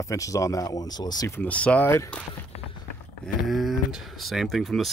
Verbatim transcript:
inches on that one. So let's see from the side, and same thing from the